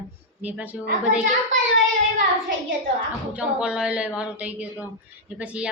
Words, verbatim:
ને પાછું બધા ચંપલ લઈ લઈ વાળું થઈ ગયો તો આખું ચંપલ લઈ લઈ વાળું થઈ ગયો તો ને પછી